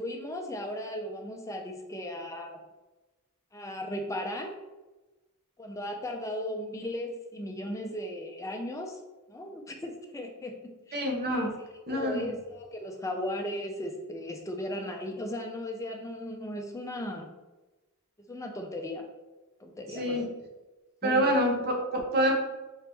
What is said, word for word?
Tuvimos y ahora lo vamos a, disque a, a reparar cuando ha tardado miles y millones de años, ¿no? Este, sí, no, no, no. Eso, que los jaguares este, estuvieran ahí, o sea, no decía, no, no, no, es una, es una tontería, tontería. Sí, ¿no? Pero bueno, po- po- podemos